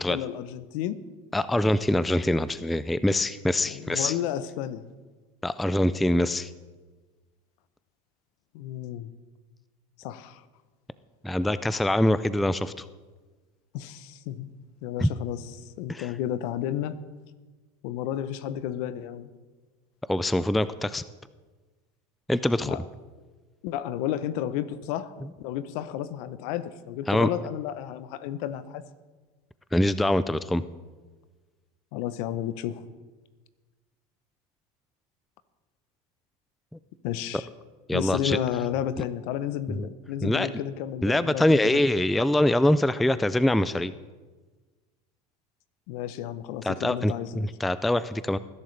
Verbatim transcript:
ولا الارجنتين آه، ارجنتين ارجنتين ارجنتين هي ميسي ميسي ميسي. ولا اسبانيا؟ لا ارجنتين ميسي. مم. صح. يعني ده كاس العالم الوحيد اللي انا شفته. يا باشا خلاص انت كده تعادلنا، والمرة دي مفيش حد كسبان يعني. او بس المفروض انا كنت اكسب، انت بدخل. لا لا انا بقول لك انت لو جبته صح، لو جبته صح خلاص ما هنتعادل، لو جبته انا غلط انا لا انت اللي هتحاسب. ماليش دعوه، انت بدخل. خلاص يا عم بتشوف. ماشي. بس يلا تش... لينا لعبة تانية، تعالى ننزل بال... ننزل بالليل لا كده نكمل لعبه تانية لعبة. ايه؟ يلا يلا انت يا حبيبي، هتعزمني على المشاريع. ماشي يا عم خلاص، انت اطلب اللي انت هتقاوح عايزه. انت هتقاوح في دي كمان.